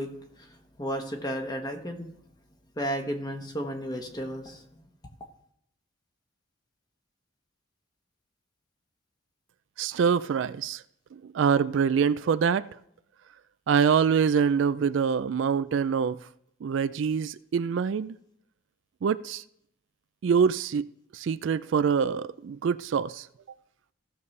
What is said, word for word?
versatile, and I can pack in my so many vegetables. Stir fries are brilliant for that. I always end up with a mountain of veggies in mine. What's your se- secret for a good sauce?